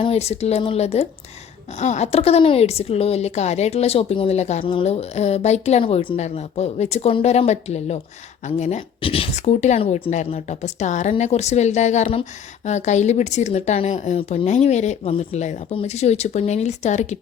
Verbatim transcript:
മേടിച്ചിട്ടുള്ളത് എന്നുള്ളത് അത്രയ്ക്ക് തന്നെ മേടിച്ചിട്ടുള്ളൂ. വലിയ കാര്യമായിട്ടുള്ള ഷോപ്പിംഗ് ഒന്നുമില്ല. കാരണം നമ്മൾ ബൈക്കിലാണ് പോയിട്ടുണ്ടായിരുന്നത്. അപ്പോൾ വെച്ച് കൊണ്ടുവരാൻ പറ്റില്ലല്ലോ. അങ്ങനെ സ്കൂട്ടിയിലാണ് പോയിട്ടുണ്ടായിരുന്നത് കേട്ടോ. അപ്പോൾ സ്റ്റാർ തന്നെ കുറച്ച് വലുതായ കാരണം കയ്യിൽ പിടിച്ചിരുന്നിട്ടാണ് പൊന്നാനി വരെ വന്നിട്ടുള്ളത്. അപ്പോൾ ഉമ്മച്ചി ചോദിച്ചു പൊന്നാനിയിൽ സ്റ്റാർ കിട്ടും